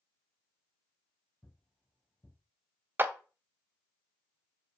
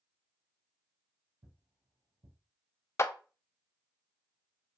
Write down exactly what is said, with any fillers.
(no speech)